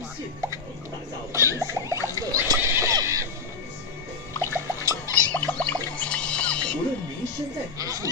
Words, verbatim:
无论您身在何处。